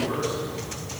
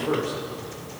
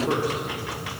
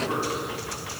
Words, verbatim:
first.